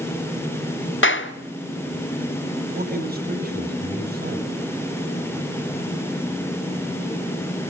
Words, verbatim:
What demonstrations?